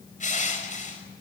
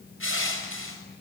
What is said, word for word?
(no speech)